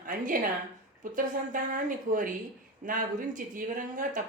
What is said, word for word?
అంజన పుత్ర సంతానాన్ని కోరి నా గురించి తీవ్రంగా తప్ప